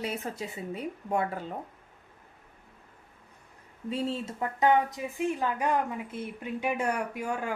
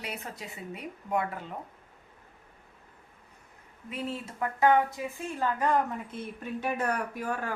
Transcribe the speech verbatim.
Lay's వచ్చేసింది బార్డర్లో. దీని దుపట్టా వచ్చేసి ఇలాగా మనకి ప్రింటెడ్ ప్యూర్